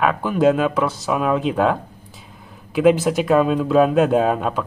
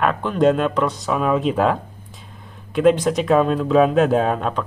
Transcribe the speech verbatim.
akun Dana personal kita. Kita bisa cek ke menu beranda dan apakah